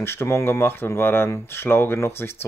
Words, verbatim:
Stimmung gemacht und war dann schlau genug, sich zu